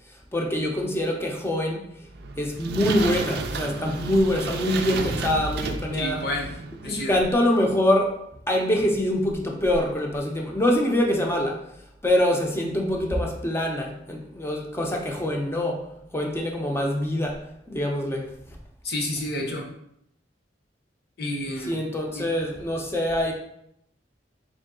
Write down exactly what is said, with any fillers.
Porque yo considero que Joven es muy buena, o sea, está muy buena, está muy bien pensada, muy bien planeada. Sí, bueno, sí. Canto a lo mejor ha envejecido un poquito peor con el paso del tiempo. No significa que sea mala, pero se siente un poquito más plana, cosa que Joven no. Joven tiene como más vida, digámosle. Sí, sí, sí, de hecho. Y, sí, entonces, y... no sé, hay...